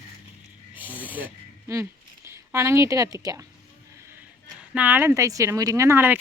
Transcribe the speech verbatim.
ഉണങ്ങിയിട്ട് കത്തിക്കാം. നാളെ എന്താ ചെയ്യണം? മുരിങ്ങ നാളെ